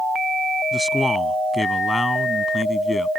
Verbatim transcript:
The squaw gave a loud and plaintive yelp.